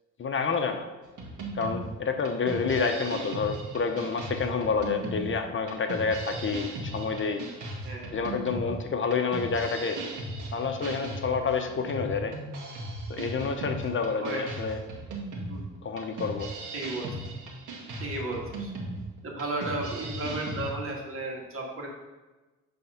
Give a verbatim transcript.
জীবনে আগানো যায় না। কারণ এটা একটা ডেইলি লাইফের মতো, ধর পুরো একদম আমার সেকেন্ড হোম বলা যায়। ডেইলি আট নয় ঘন্টা একটা জায়গায় থাকি, সময় দেই। যদি আমার একদম মন থেকে ভালোই না লাগে জায়গাটাকে, তাহলে আসলে এখানে চলাটা বেশ কঠিন হয়ে যায় রে। তো এই জন্য হচ্ছে আর চিন্তা করা যে মানে আসলে কখন কি করব। ঠিকই বলছিস, ঠিকই বলছিস। তো ভালো একটা এনভায়রনমেন্ট না হলে আসলে জব করে